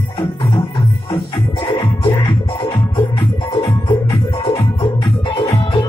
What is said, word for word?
(no speech)